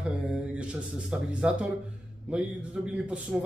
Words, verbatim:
jeszcze stabilizator. No i zrobili mi podsumowanie.